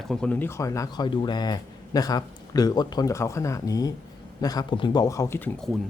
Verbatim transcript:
คนคนหนึ่งที่คอยรักคอยดูแลนะครับหรืออดทนกับเขาขนาดนี้นะครับผมถึงบอกว่าเขาคิดถึงคุณ